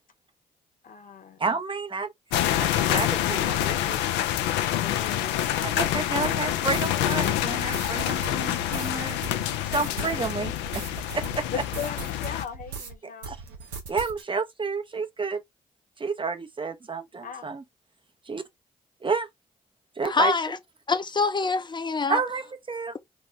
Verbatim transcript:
Uh, Elmina? Don't freedom me. Yeah, Michelle's too. She's good. She's already said something, wow. so she, yeah. Just Hi, like I'm still here hanging out. Oh, hey, Michelle.